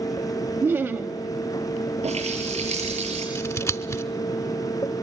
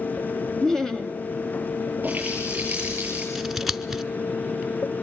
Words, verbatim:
(no speech)